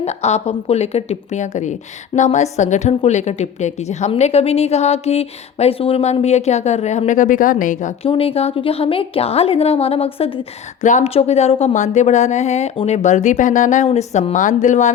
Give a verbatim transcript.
आप हमको लेकर टिप्पणियाँ करिए, ना हमारे संगठन को लेकर टिप्पणियाँ कीजिए। हमने कभी नहीं कहा कि भाई सूर्यमान भैया क्या कर रहे हैं, हमने कभी कहा नहीं कहा। क्यों नहीं कहा? क्योंकि हमें क्या लेना, हमारा मकसद ग्राम चौकीदारों का मानदेय बढ़ाना है, उन्हें वर्दी पहनाना है, उन्हें सम्मान दिलवाना